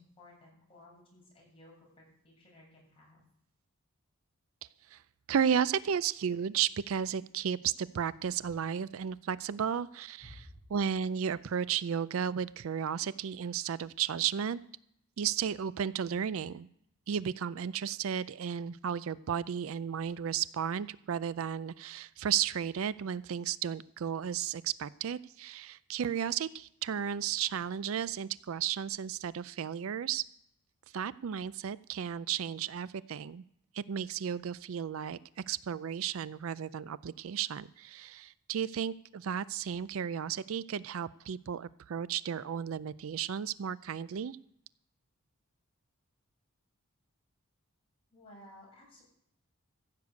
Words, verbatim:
important qualities a yoga practitioner can have? Curiosity is huge because it keeps the practice alive and flexible. When you approach yoga with curiosity instead of judgment, you stay open to learning. You become interested in how your body and mind respond rather than frustrated when things don't go as expected. Curiosity turns challenges into questions instead of failures. That mindset can change everything. It makes yoga feel like exploration rather than obligation. Do you think that same curiosity could help people approach their own limitations more kindly? Well, absolutely.